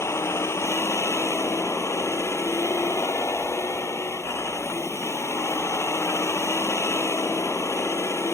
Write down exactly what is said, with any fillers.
(no speech)